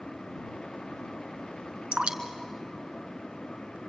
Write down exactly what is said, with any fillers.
(no speech)